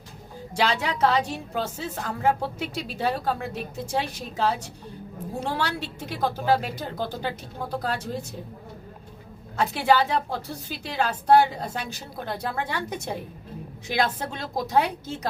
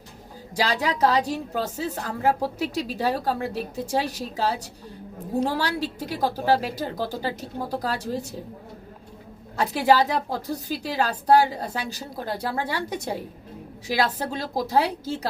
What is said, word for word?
যা যা কাজ ইন প্রসেস আমরা প্রত্যেকটি বিধায়ক আমরা দেখতে চাই সেই কাজ গুণমান দিক থেকে কতটা বেটার, কতটা ঠিকমতো কাজ হয়েছে। আজকে যা যা পথশ্রীতে রাস্তার স্যাংশন করা হয়েছে আমরা জানতে চাই সেই রাস্তাগুলো কোথায়, কি